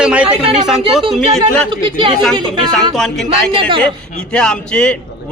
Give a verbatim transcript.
माहिती आहे, मी सांगतो तुम्ही इथला मी सांगतो मी सांगतो आणखीन काय केलं ते इथे आमचे